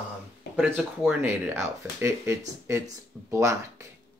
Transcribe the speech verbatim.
Um, but it's a coordinated outfit. It, it's it's black